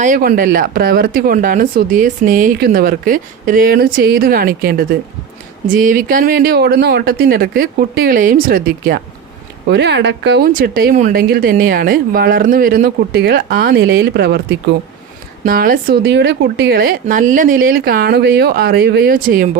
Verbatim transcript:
ായ കൊണ്ടല്ല, പ്രവൃത്തി കൊണ്ടാണ് സുധിയെ സ്നേഹിക്കുന്നവർക്ക് രേണു ചെയ്തു കാണിക്കേണ്ടത്. ജീവിക്കാൻ വേണ്ടി ഓടുന്ന ഓട്ടത്തിനിടക്ക് കുട്ടികളെയും ശ്രദ്ധിക്കുക. ഒരു അടക്കവും ചിട്ടയും ഉണ്ടെങ്കിൽ തന്നെയാണ് വളർന്നു വരുന്ന കുട്ടികൾ ആ നിലയിൽ പ്രവർത്തിക്കൂ. നാളെ സുധിയുടെ കുട്ടികളെ നല്ല നിലയിൽ കാണുകയോ അറിയുകയോ ചെയ്യുമ്പോൾ